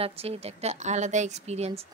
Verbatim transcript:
লাগছে, এটা একটা আলাদা এক্সপিরিয়েন্স।